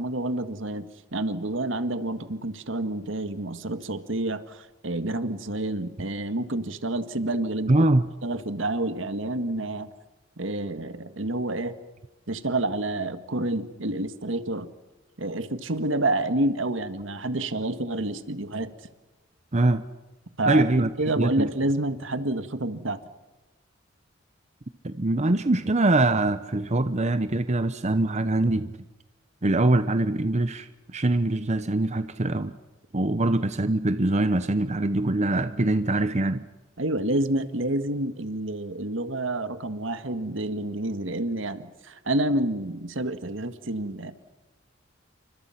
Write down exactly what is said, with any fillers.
برمجة ولا ديزاين؟ يعني الديزاين عندك برضه ممكن تشتغل مونتاج، مؤثرات صوتية، آه، جرافيك ديزاين، آه، ممكن تشتغل تسيب بقى المجالات دي كلها، اه. تشتغل في الدعاية والإعلان، آه، آه، اللي هو إيه، تشتغل على كورل الإليستريتور. آه، الفوتوشوب ده بقى قليل قوي، يعني ما حدش شغال فيه غير الاستديوهات. اه. ايوه ايوه فعشان كده بقول لك لازم تحدد الخطط بتاعتك. ما عنديش مشكلة في الحوار ده يعني كده كده، بس أهم حاجة عندي الأول أتعلم الإنجليش، عشان الإنجليش ده هيساعدني في حاجات كتير أوي، وبرضه كان هيساعدني في الديزاين وهيساعدني في الحاجات دي كلها كده، أنت عارف يعني. ايوه لازم لازم ال- اللغه رقم واحد الانجليزي، لان يعني انا من سابق تجربتي